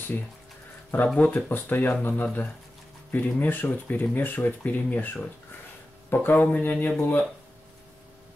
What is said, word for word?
работы постоянно надо перемешивать, перемешивать, перемешивать. Пока у меня не было